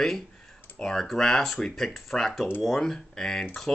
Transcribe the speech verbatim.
Our graphs, we picked fractal one and close.